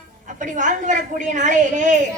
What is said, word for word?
அப்படி வாழ்ந்து வரக்கூடிய நாளையிலே